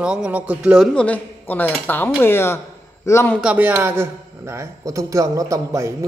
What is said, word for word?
nó nó cực lớn luôn đấy. Con này là tám mươi lăm ca bê a cơ. Đấy, còn thông thường nó tầm bảy mươi